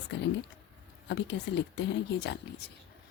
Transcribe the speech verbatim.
करेंगे। अभी कैसे लिखते हैं ये जान लीजिए।